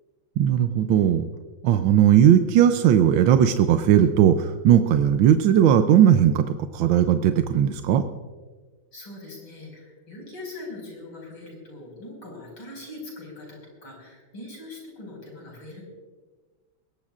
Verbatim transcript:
なるほど。あ、あの有機野菜を選ぶ人が増えると、農家や流通ではどんな変化とか課題が出てくるんですか？そうですね。有機野菜の需要が増えると、農家は新しい作り方とか、認証取得の手間が増える